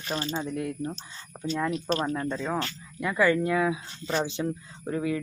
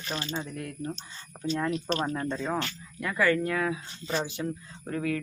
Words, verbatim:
ഒക്കെ വന്ന് അതിലായിരുന്നു. അപ്പം ഞാനിപ്പോൾ വന്നിട്ടുണ്ടറിയോ, ഞാൻ കഴിഞ്ഞ പ്രാവശ്യം ഒരു വീഡിയോ